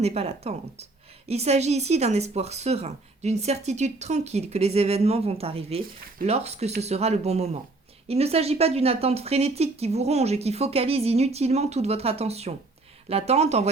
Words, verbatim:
n'est pas l'attente. Il s'agit ici d'un espoir serein, d'une certitude tranquille que les événements vont arriver lorsque ce sera le bon moment. Il ne s'agit pas d'une attente frénétique qui vous ronge et qui focalise inutilement toute votre attention. L'attente envoie